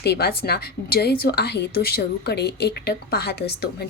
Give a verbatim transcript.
तेव्हाच ना जय जो आहे तो शरूकडे एकटक पाहत असतो. म्हणजे